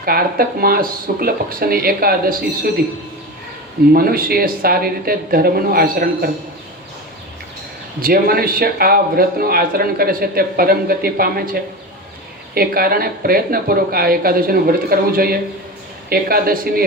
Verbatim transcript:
કારતક માસ શુક્લ પક્ષની એકાદશી સુધી મનુષ્યએ સારી રીતે ધર્મનું આચરણ કરવું. જે મનુષ્ય આ વ્રતનું આચરણ કરે છે તે પરમ ગતિ પામે છે. એ કારણે પ્રયત્નપૂર્વક આ એકાદશીનું વ્રત કરવું જોઈએ. એકાદશીની